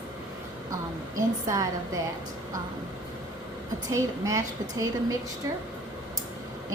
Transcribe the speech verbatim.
um, inside of that um, potato mashed potato mixture.